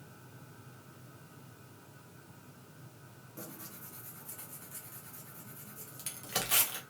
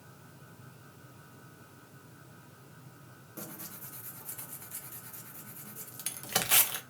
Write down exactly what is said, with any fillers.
(no speech)